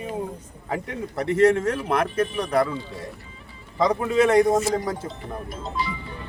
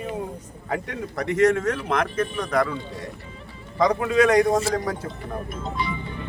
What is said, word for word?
అంటే పదిహేను వేలు మార్కెట్లో ధర ఉంటే పదకొండు వేల ఐదు వందలు ఇమ్మని చెప్తున్నావు.